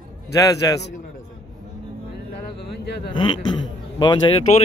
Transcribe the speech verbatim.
जायज जायज बावन चाहिए टोर